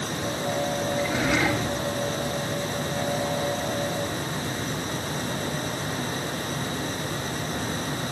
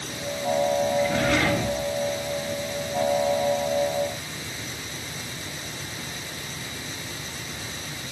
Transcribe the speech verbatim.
(no speech)